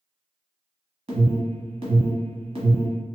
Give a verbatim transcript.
(no speech)